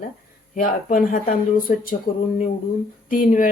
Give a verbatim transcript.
हे आपण हा तांदूळ स्वच्छ करून निवडून तीन वेळा